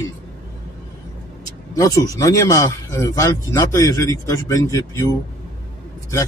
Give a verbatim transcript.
No cóż, no nie ma walki na to, jeżeli ktoś będzie pił